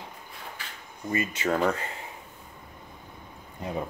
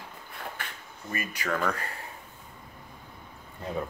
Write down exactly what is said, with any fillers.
weed trimmer. Have a